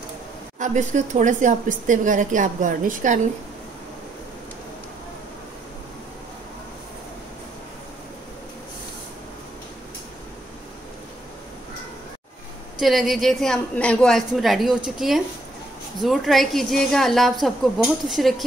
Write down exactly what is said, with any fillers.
अब इसको थोड़े से आप पिस्ते वगैरह की आप गार्निश कर लें। चलें जी, जैसे हम मैंगो आइसक्रीम रेडी हो चुकी है। ज़रूर ट्राई कीजिएगा। अल्लाह आप सबको बहुत खुश रखिए।